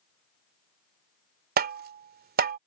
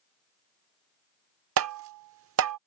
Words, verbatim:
(no speech)